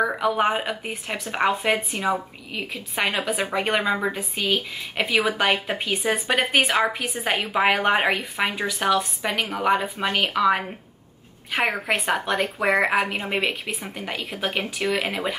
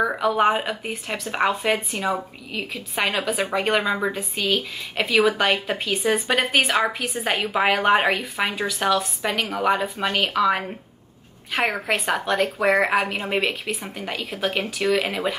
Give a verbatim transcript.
a lot of these types of outfits, you know, you could sign up as a regular member to see if you would like the pieces. But if these are pieces that you buy a lot, or you find yourself spending a lot of money on higher priced athletic wear, um, you know, maybe it could be something that you could look into, and it would